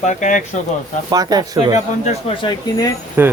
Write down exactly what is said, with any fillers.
পাকা একশো গজ পাকা একশো টাকা পঞ্চাশ পয়সায় কিনে